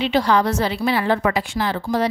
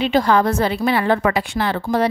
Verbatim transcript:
Three to hours வரைக்குமே நல்ல ஒரு ப்ரொடெக்ஷனாக இருக்கும். அதை